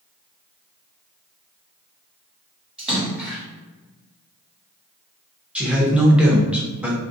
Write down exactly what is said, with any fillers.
She had no doubt but